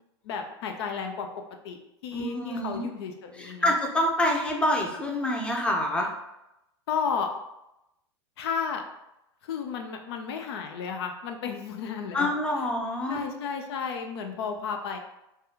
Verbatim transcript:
แบบหายใจแรงกว่าปกติที่ อืที่เขาม อยู่เฉย ๆ อย่างเงอี้าจย จะต้องไปให้บ่อยขึ้นไหมอะคะ? ก็ ถ้า คือมัน มัน มันไม่หายเลยอะค่ะ มัน เป็น มานานแลอ้้าว วเหรอ? ใช่ ๆ ๆ เหมือนพอพาไป